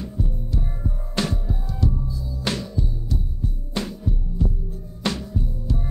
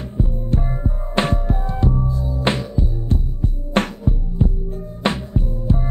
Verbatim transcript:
(no speech)